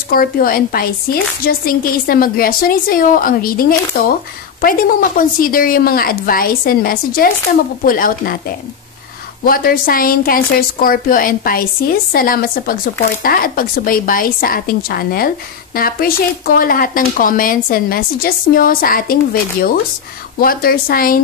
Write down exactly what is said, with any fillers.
Scorpio and Pisces. Just in case na mag-resonate sa'yo ang reading na ito, pwede mo makonsider yung mga advice and messages na mapupull out natin. Water sign, Cancer, Scorpio, and Pisces. Salamat sa pagsuporta at pagsubaybay sa ating channel. Na-appreciate ko lahat ng comments and messages nyo sa ating videos. Water sign,